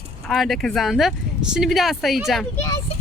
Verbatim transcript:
Arda kazandı. Şimdi bir daha sayacağım.